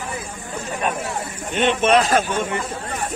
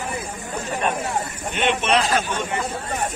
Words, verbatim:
Iya, Bang.